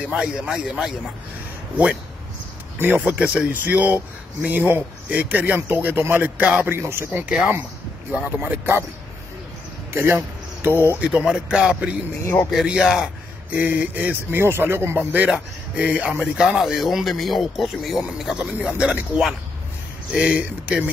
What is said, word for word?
demás y demás y demás y demás. Bueno, mi hijo fue el que se vició, mi hijo, eh, querían todo que tomar el Capri, no sé con qué arma, iban a tomar el Capri. Querían todo y tomar el Capri, mi hijo quería, eh, es, mi hijo salió con bandera eh, americana, de donde mi hijo buscó, si mi hijo en mi casa no es ni bandera ni cubana. Eh, que mi